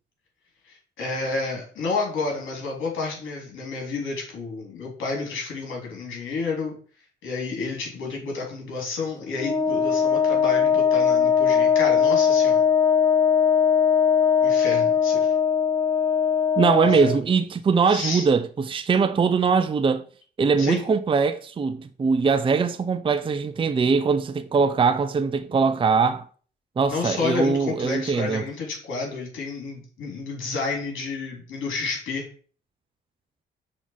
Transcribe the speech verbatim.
É, não agora, mas uma boa parte da minha, da minha vida, tipo, meu pai me transferiu uma, gra- um dinheiro, e aí ele tinha que botar, que botar como doação, e aí doação a trabalho de botar na, no imposto de renda. Cara, nossa senhora, um inferno, isso aqui, Não, um é mesmo. inferno. E, tipo, não ajuda. Tipo, o sistema todo não ajuda. Ele é muito Sim, complexo, tipo, e as regras são complexas de entender quando você tem que colocar, quando você não tem que colocar. não Nossa, só ele é muito eu, eu complexo, cara, ele é entendo. muito antiquado, ele tem um, um design de Windows X P.